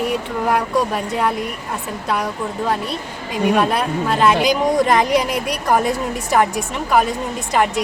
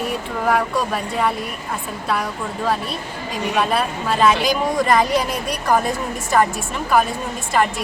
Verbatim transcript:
ఈ టొబాకో బంద్ చేయాలి, అసలు తాగకూడదు అని మేము ఇవాళ మా ర్యాలీ మేము ర్యాలీ అనేది కాలేజ్ నుండి స్టార్ట్ చేసినాం. కాలేజ్ నుండి స్టార్ట్ చేసి